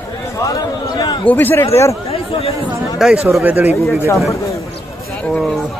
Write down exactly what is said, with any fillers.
गोभी से रेट दे यार ढाई सौ रुपये दड़ी गोभी बेच रहे हैं। और